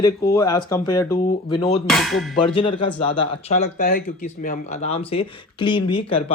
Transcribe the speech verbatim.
मेरे को as compare to Vinod मेरे को बर्जनर का ज़्यादा अच्छा लगता है, क्योंकि इसमें हम आराम से क्लीन भी कर पा